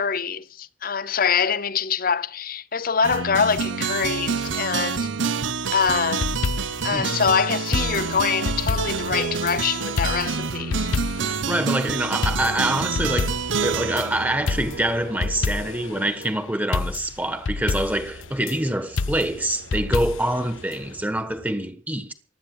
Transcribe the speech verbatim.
curries. Uh, I'm sorry, I didn't mean to interrupt. There's a lot of garlic in curries, and uh, uh, so I can see you're going totally the right direction with that recipe. Right, but like you know, I, I honestly like like I, I actually doubted my sanity when I came up with it on the spot, because I was like, okay, these are flakes. They go on things. They're not the thing you eat.